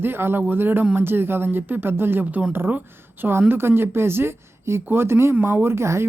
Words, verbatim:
ఇది అలా వదిలేయడం మంచిది కాదని చెప్పి పెద్దలు చెబుతూ ఉంటారు. సో అందుకని చెప్పేసి ఈ కోతిని మా ఊరికి హై